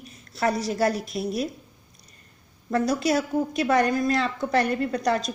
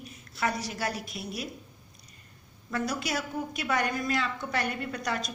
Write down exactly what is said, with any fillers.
खाली जगह लिखेंगे। बंदों के हकूक़ के बारे में मैं आपको पहले भी बता चुकी